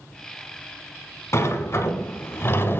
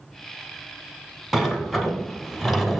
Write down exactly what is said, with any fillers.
(no speech)